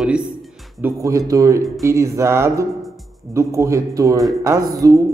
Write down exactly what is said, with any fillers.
do corretor irisado, do corretor azul